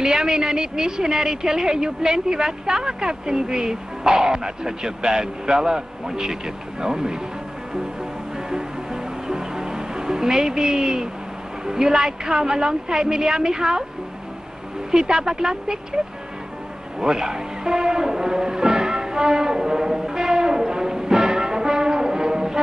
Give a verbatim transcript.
Liam on it missionary tell her you plenty was sour, Captain Grease. Oh, not such a bad fella once you get to know me. Maybe you like come alongside me, Liam house? See Tapa Claus pictures? Would I?